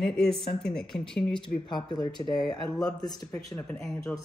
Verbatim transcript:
It is something that continues to be popular today. I love this depiction of an angel